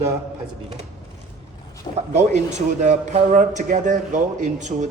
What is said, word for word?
The go into the parallel together, go into